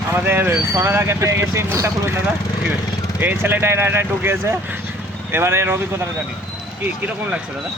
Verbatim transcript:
আমাদের সোনাদাকে পেয়ে গেছি, মুখটা খুলুন দাদা। এই ছেলেটা এটা ঢুকিয়েছে, এবারে এর অভিজ্ঞতাটা জানি কি কিরকম লাগছে দাদা?